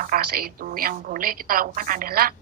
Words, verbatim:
A C itu. Yang boleh kita lakukan adalah